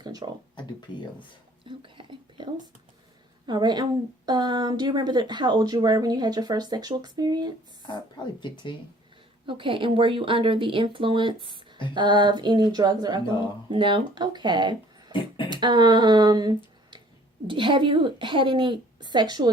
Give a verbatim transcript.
control? I do pills. Okay, pills. All right, and um, do you remember the, how old you were when you had your first sexual experience? Uh, probably fifteen. Okay, and were you under the influence of any drugs or alcohol? No. No? Okay. um, have you had any sexual